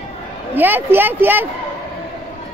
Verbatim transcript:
Yes, yes, yes.